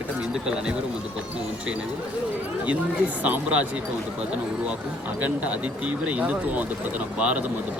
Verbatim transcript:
இந்துக்கள் அனைவரும் வந்து பார்த்தீங்கன்னா ஒன்றிணைவு இந்து சாம்ராஜ்யத்தை வந்து பார்த்தீங்கன்னா உருவாக்கும் அகண்ட அதிதீவிர இந்துத்துவம் வந்து பார்த்தீங்கன்னா பாரதம் வந்து